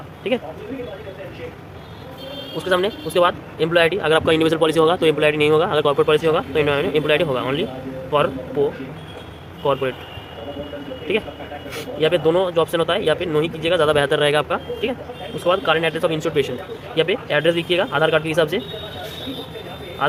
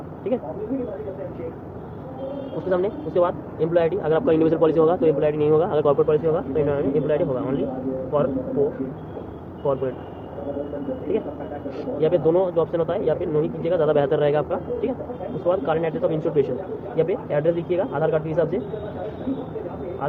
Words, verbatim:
ठीक है, उसके सामने। उसके बाद एम्प्लॉय आईडी, अगर आपका इंडिविजुअल पॉलिसी होगा तो एम्प्लॉय आईडी नहीं होगा, अगर कॉर्पोरेट पॉलिसी होगा तो एम्प्लॉय आईडी होगा ओनली फॉर कॉर्पोरेट। ठीक है, यहाँ पे दोनों जो ऑप्शन होता है यहाँ पे नो ही कीजिएगा, ज़्यादा बेहतर रहेगा आपका। ठीक है, उसके बाद current address of insured patient, यहाँ पे एड्रेस लिखिएगा आधार कार्ड के हिसाब से।